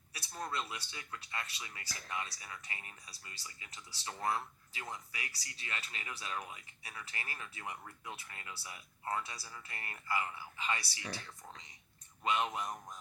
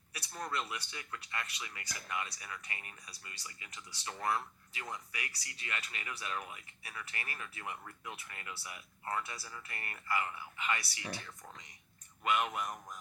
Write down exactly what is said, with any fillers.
It's more realistic, which actually makes it not as entertaining as movies like Into the Storm. Do you want fake C G I tornadoes that are, like, entertaining, or do you want real tornadoes that aren't as entertaining? I don't know. High C tier for me. Well, well, well.